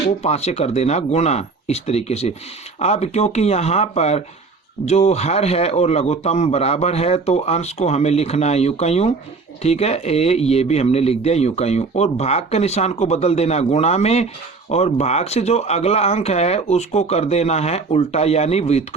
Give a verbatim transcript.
वो पाँच से कर देना गुणा, इस तरीके से। अब क्योंकि यहाँ पर जो हर है और लघुत्तम बराबर है तो अंश को हमें लिखना है यूं का यूं, ठीक है। ए ये भी हमने लिख दिया यूं का यूं, और भाग के निशान को बदल देना गुणा में, और भाग से जो अगला अंक है उसको कर देना है उल्टा यानी व्युत्क्रम।